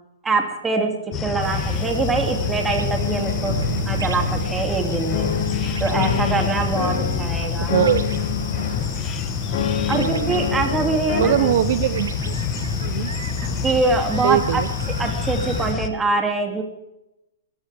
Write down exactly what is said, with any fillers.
Apps पे restriction लगा सकते हैं कि भाई इतने टाइम तक ही हम इसको चला सकते हैं एक दिन में, तो ऐसा करना बहुत अच्छा रहेगा। और क्योंकि ऐसा भी नहीं है ना वो भी कि बहुत अच्छे अच्छे अच्छे कंटेंट आ रहे हैं